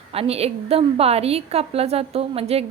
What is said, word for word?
आणि एकदम बारीक कापला जातो, म्हणजे